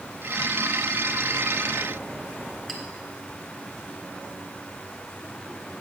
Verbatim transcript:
(no speech)